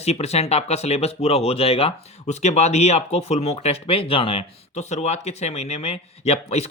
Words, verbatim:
अस्सी परसेंट आपका सिलेबस पूरा हो जाएगा, उसके बाद ही आपको फुल मॉक टेस्ट पे जाना है। तो शुरुआत के छः महीने में या